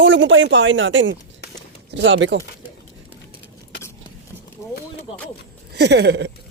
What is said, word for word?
Hulog mo pa yung pakain natin. Sabi ko. Mahulog ako.